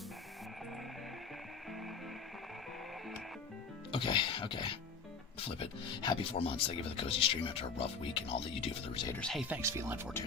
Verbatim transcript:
Okay, okay. Flip it. Happy four months. Thank you for the cozy stream after a rough week and all that you do for the Crusaders. Hey, thanks, Feline Fortune.